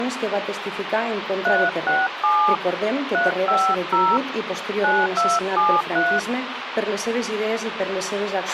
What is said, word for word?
que va testificar en contra de Terré. Recordem que Terré va ser detingut i posteriorment assassinat pel franquisme per les seves idees i per les seves accions